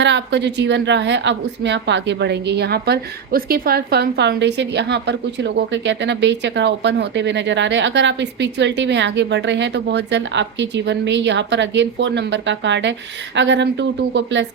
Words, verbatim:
आपका जो जीवन रहा है अब उसमें आप आगे बढ़ेंगे। यहाँ पर उसके बाद फर्म फाउंडेशन, यहाँ पर कुछ लोगों के कहते हैं ना बेच चक्र ओपन होते हुए नजर आ रहे हैं। अगर आप स्पिरिचुअलिटी में आगे बढ़ रहे हैं तो बहुत जल्द आपके जीवन में यहाँ पर अगेन फोर नंबर का कार्ड है। अगर हम टू टू को प्लस